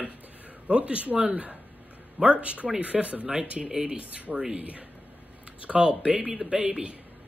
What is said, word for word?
Wrote this one March twenty-fifth of nineteen eighty-three. It's called Baby the Baby.